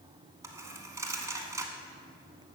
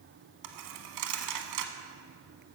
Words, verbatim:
(no speech)